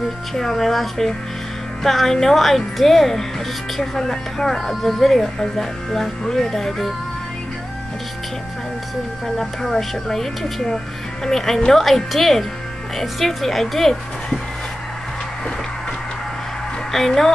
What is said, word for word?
share on my last video. But I know I did. I just can't find that part of the video, of that last video that I did. I just can't find, see if I can find that part where I showed my YouTube channel. I mean, I know I did. I, seriously, I did. I know